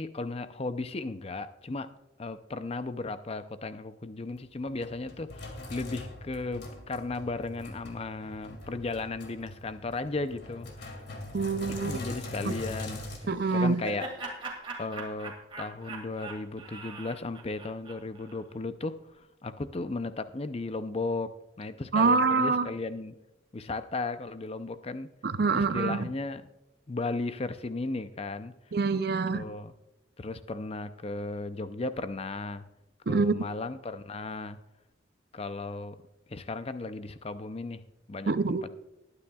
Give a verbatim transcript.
Kalau misalnya hobi sih enggak, cuma uh, pernah beberapa kota yang aku kunjungin sih, cuma biasanya tuh lebih ke karena barengan sama perjalanan dinas kantor aja gitu. Hmm. Jadi sekalian, misalkan kayak uh, tahun dua ribu tujuh belas sampai tahun dua ribu dua puluh tuh aku tuh menetapnya di Lombok. Nah itu sekalian oh. kerja sekalian wisata. Kalau di Lombok kan istilahnya Bali versi mini kan. Iya iya. Gitu. Terus pernah ke Jogja pernah, ke mm. Malang pernah. Kalau ya sekarang kan lagi di Sukabumi nih, banyak mm. tempat